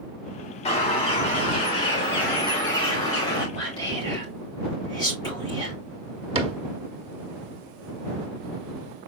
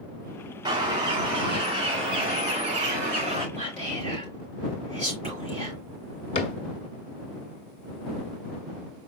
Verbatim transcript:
Madeira es tuya.